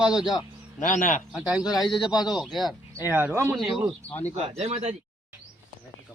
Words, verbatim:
પાછો જા ના ના આ ટાઈમ સર આવી જજે પાછો ઘેર એ હારો મુનિ હા નીકળ જય માતાજી